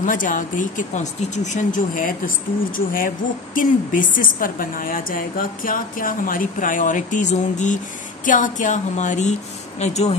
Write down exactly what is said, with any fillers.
समझ आ गई कि कॉन्स्टिट्यूशन जो है, दस्तूर जो है, वो किन बेसिस पर बनाया जाएगा, क्या क्या हमारी प्रायोरिटीज होंगी, क्या क्या हमारी जो